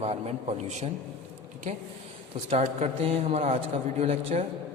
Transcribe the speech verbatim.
Environment pollution. ठीक है, तो स्टार्ट करते हैं हमारा आज का वीडियो लेक्चर।